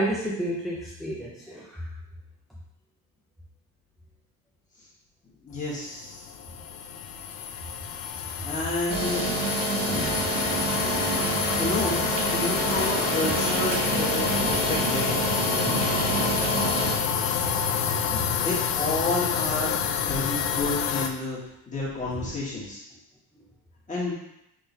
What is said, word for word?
anticipatory experience. Yes. And you know, you know, virtual they all are very good in uh, their conversations. And